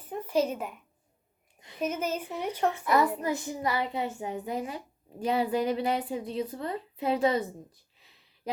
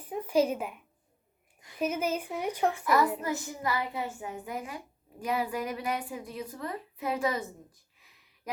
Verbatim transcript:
İsmi Feride. Feride ismini çok seviyorum. Aslında şimdi arkadaşlar Zeynep, yani Zeynep'in en sevdiği YouTuber Feride Özünç.